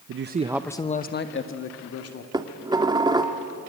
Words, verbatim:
Did you see Hopperson last night after the congressional?